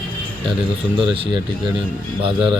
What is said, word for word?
या ठिकाणी सुंदर अशी या ठिकाणी बाजार आहे.